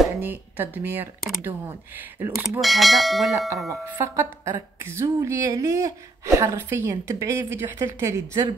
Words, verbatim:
يعني تدمير الدهون. الاسبوع هذا ولا اروع، فقط ركزوا لي عليه حرفيا. تبعي الفيديو حتى التالي، تزر